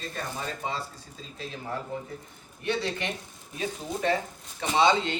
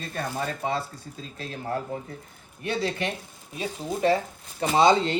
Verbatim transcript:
कि हमारे पास किसी तरीके ये माल पहुँचे। ये देखें, ये सूट है, कमाल यही